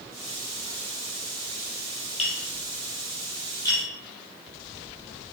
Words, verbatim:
(no speech)